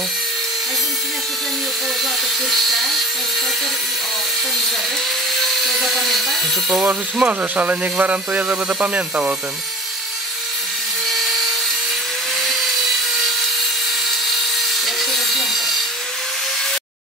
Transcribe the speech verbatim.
Na zęcinach czasami położyła to kurtkę, ten sweter i o, to mi zabrać. To zapamiętać? Znaczy położyć możesz, ale nie gwarantuję, że będę pamiętał o tym. Jak się rozwiązać?